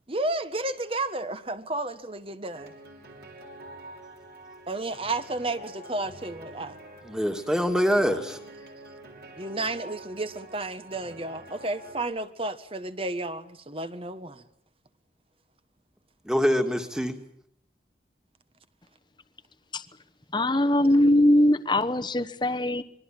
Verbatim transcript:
Yeah, get it together. I'm calling till it get done. And then ask your neighbors to call too. Yeah, stay on their ass. United, we can get some things done, y'all. Okay, final thoughts for the day, y'all. It's eleven oh one. Go ahead, Miss T. Um, I would just say